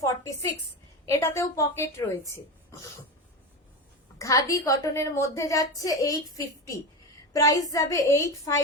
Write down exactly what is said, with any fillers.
Forty six, এটাতেও pocket রয়েছে। খাদি কটনের মধ্যে যাচ্ছে এইট ফিফটি, প্রাইস যাবে এইট ফাইভ